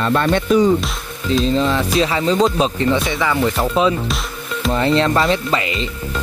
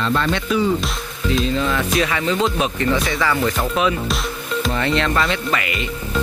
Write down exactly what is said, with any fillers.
ba mét tư thì nó chia hai mươi mốt bậc thì nó sẽ ra mười sáu phân. Mà anh em ba mét bảy